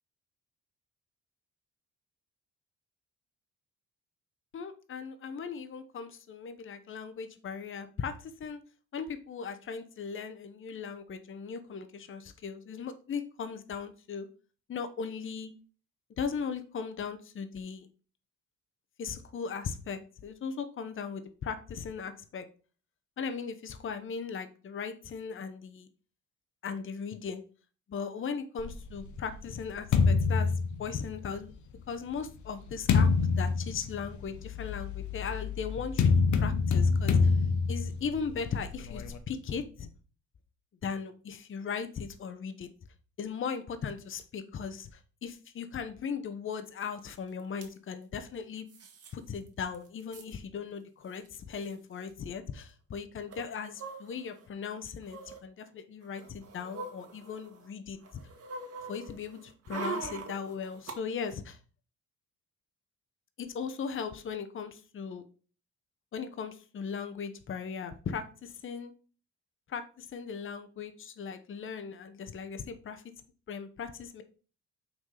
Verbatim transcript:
Hmm, and and when it even comes to maybe like language barrier, practicing when people are trying to learn a new language or new communication skills, it mostly comes down to not only it doesn't only come down to the physical aspect. It also comes down with the practicing aspect. When I mean the physical, I mean like the writing and the and the reading. But when it comes to practicing aspects, that's voicing it out because most of this app that teach language, different language, they are they want you to practice because it's even better if you speak it than if you write it or read it. It's more important to speak because if you can bring the words out from your mind, you can definitely put it down, even if you don't know the correct spelling for it yet. But you can, de- as the way you're pronouncing it, you can definitely write it down or even read it for you to be able to pronounce it that well. So yes, it also helps when it comes to when it comes to language barrier, practicing practicing the language to like learn and just like they say practice um, practice